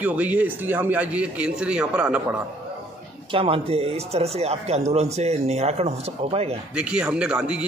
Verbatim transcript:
हो गई है, इसलिए हम आज ये केंद्र से यहाँ पर आना पड़ा। क्या मानते हैं इस तरह से आपके आंदोलन से निराकरण हो, हो पाएगा? देखिए, हमने गांधी